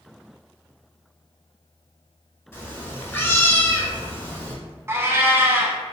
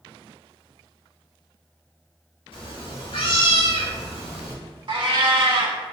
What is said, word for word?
(no speech)